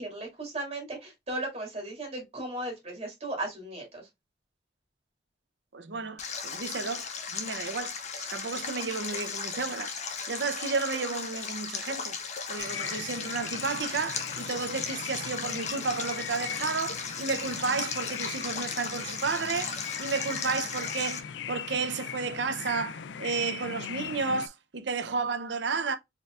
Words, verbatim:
decirle justamente todo lo que me estás diciendo y cómo desprecias tú a sus nietos. Pues bueno, pues díselo, a mí me da igual. Tampoco es que me llevo muy bien con mi suegra. Ya sabes que yo no me llevo muy bien con mucha gente. Porque como soy siempre una antipática y todos decís que ha sido por mi culpa, por lo que te ha dejado, y me culpáis porque tus hijos no están con su padre, y me culpáis porque, porque él se fue de casa eh, con los niños y te dejó abandonada.